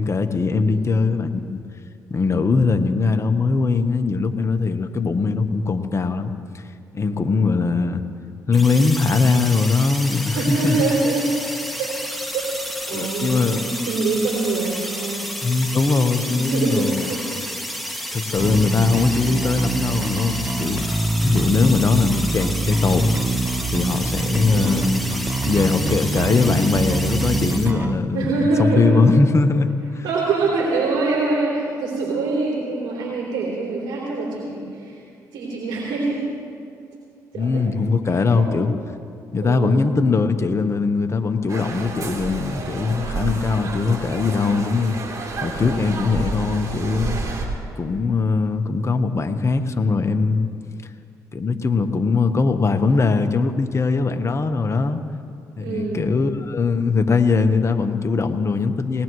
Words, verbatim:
Kể chị em đi chơi với bạn bạn nữ hay là những ai đó mới quen á, nhiều lúc em nói thiệt là cái bụng em nó cũng cồn cào lắm. Em cũng gọi là lén lén thả ra rồi đó. Nhưng mà đúng rồi, thực sự là người ta không có chú ý tới lắm đâu. Kiểu nếu mà đó là chàng cái tồn thì họ sẽ uh, về họ kể, kể với bạn bè để có chuyện gọi là xong phim không. Thật sự ấy, mà anh ấy kể cho người khác chắc là chị chị chị ừ, không có kể đâu, kiểu người ta vẫn nhắn tin rồi với chị là người người ta vẫn chủ động với chị rồi, kiểu khả năng cao là chị có kể gì đâu. Hồi trước em cũng vậy thôi, kiểu cũng uh, cũng có một bạn khác, xong rồi em kiểu nói chung là cũng có một vài vấn đề trong lúc đi chơi với bạn đó rồi đó, thì kiểu uh, người ta về người ta vẫn chủ động rồi nhắn tin với em.